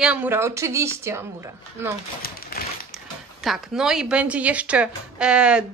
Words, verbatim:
I Amura, oczywiście Amura. No. Tak, no i będzie jeszcze... E,